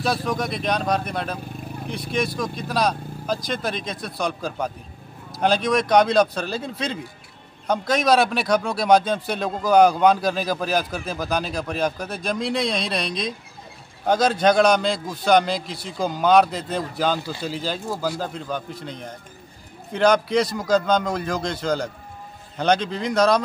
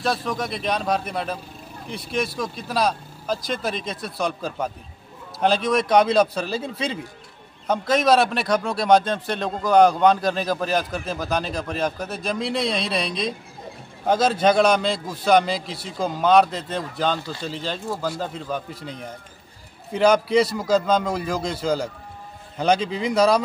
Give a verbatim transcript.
दिलचस्प होगा कि ज्ञान भारती मैडम इस केस को कितना अच्छे तरीके से सॉल्व कर पाती। हालांकि वो एक काबिल अफसर है, लेकिन फिर भी हम कई बार अपने खबरों के माध्यम से लोगों को आह्वान करने का प्रयास करते हैं, बताने का प्रयास करते हैं, ज़मीनें यहीं रहेंगी। अगर झगड़ा में, गुस्सा में किसी को मार देते हैं, वो जान तो चली जाएगी, वो बंदा फिर वापस नहीं आएगा। फिर आप केस मुकदमा में उलझोगे, इससे अलग। हालांकि विभिन्न धाराओं